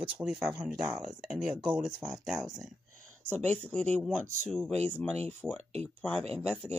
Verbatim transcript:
for twenty-five hundred dollars, and their goal is five thousand dollars. So basically, they want to raise money for a private investigator